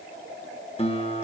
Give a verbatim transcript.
(no speech)